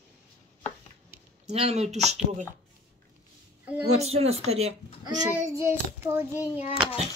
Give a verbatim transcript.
Не надо мою тушь трогать. Она вот все на столе. Она здесь подняла.